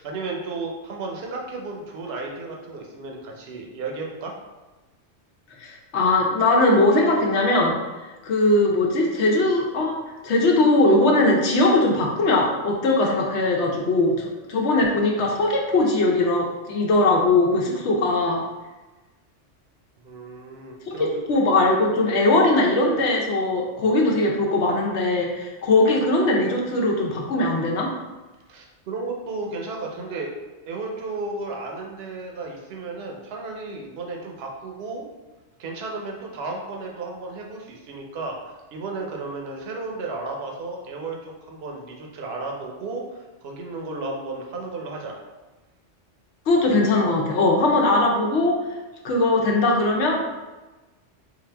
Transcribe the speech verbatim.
아니면 또 한번 생각해본 좋은 아이디어 같은 거 있으면 같이 이야기해볼까? 아, 나는 뭐 생각했냐면, 그, 뭐지? 제주, 어, 제주도 요번에는 지역을 좀 바꾸면 어떨까 생각해가지고, 저, 저번에 보니까 서귀포 지역이더라고, 그 숙소가. 음, 그러면, 서귀포 말고 좀 애월이나 이런 데에서, 거기도 되게 볼 거 많은데, 거기 그런 데 리조트로 좀 바꾸면 안 되나? 그런 것도 괜찮을 것 같은데, 애월 쪽을 아는 데가 있으면은 차라리 이번에 좀 바꾸고, 괜찮으면 또 다음번에도 한번 해볼 수 있으니까, 이번엔 그러면은 새로운 데를 알아봐서 애월 쪽 한번 리조트를 알아보고, 거기 있는 걸로 한번 하는 걸로 하자. 그것도 괜찮은 것 같아. 어, 한번 알아보고, 그거 된다 그러면